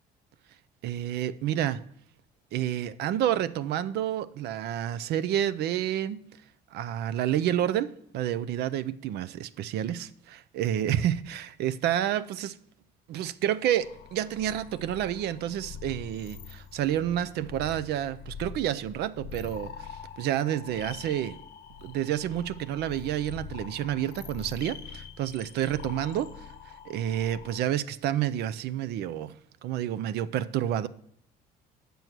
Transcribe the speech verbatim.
Eh, mira, eh, ando retomando la serie de ah, La Ley y el Orden, la de Unidad de Víctimas Especiales. Eh, está, pues, es- pues creo que ya tenía rato que no la veía, entonces eh, salieron unas temporadas ya, pues creo que ya hace un rato, pero pues ya desde hace, desde hace mucho que no la veía ahí en la televisión abierta cuando salía, entonces la estoy retomando. Eh, pues ya ves que está medio así, medio, ¿cómo digo? Medio perturbador.